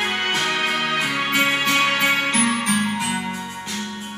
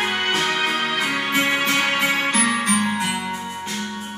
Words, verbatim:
(no speech)